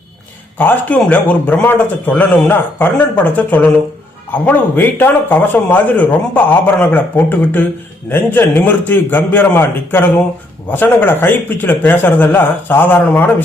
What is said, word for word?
காஸ்டியூமில் ஒரு பிரம்மாண்டத்தை சொல்லணும்னா கர்ணன் படத்தை சொல்லணும். அவ்வளவு வெயிட்டான கவசம் மாதிரி ரொம்ப ஆபரணங்களை போட்டுக்கிட்டு நெஞ்ச நிமிர்த்தி கம்பீரமாக நிற்கிறதும் வசனங்களை ஹை பிச்சில் பேசுறதெல்லாம் சாதாரணமான விஷயம்.